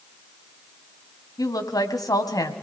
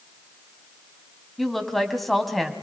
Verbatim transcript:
You look like a sultan.